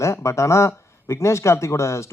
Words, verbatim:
but ஆனால் விக்னேஷ் கார்த்திகோட